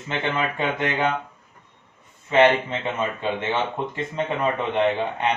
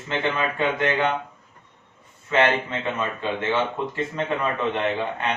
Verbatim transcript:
में कन्वर्ट कर देगा, फेरिक में कन्वर्ट कर देगा और खुद किस में कन्वर्ट हो जाएगा,